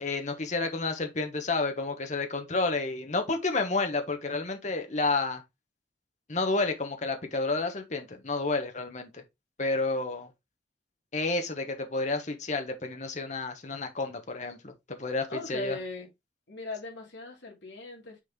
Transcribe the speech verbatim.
eh, no quisiera que una serpiente, ¿sabe? Como que se descontrole y no porque me muerda, porque realmente la... no duele, como que la picadura de la serpiente, no duele realmente, pero eso de que te podría asfixiar, dependiendo si una, si una anaconda, por ejemplo, te podría asfixiar yo. Okay. Mira, demasiadas serpientes,